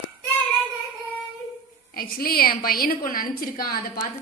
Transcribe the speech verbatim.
actually என் பையனுக்கு ஒன்று அனுப்பிச்சிருக்கான், அதை பார்த்து